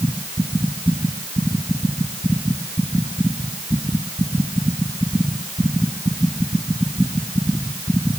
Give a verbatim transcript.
(no speech)